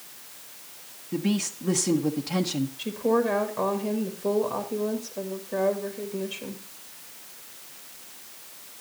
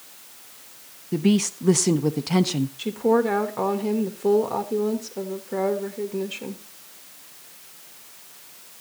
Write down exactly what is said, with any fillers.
The beast listened with attention. She poured out on him the full opulence of a proud recognition.